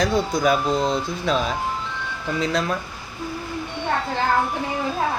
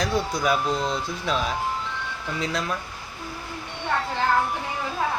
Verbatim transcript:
ఎంత వస్తురా అబ్బో చూసినావా మిన్నమ్మ